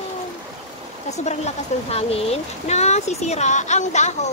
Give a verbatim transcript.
Sa sobrang lakas ng hangin, nasisira ang dahon.